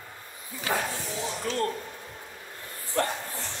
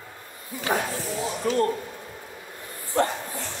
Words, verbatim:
Cool.